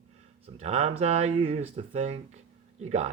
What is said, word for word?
Sometimes I used to think you got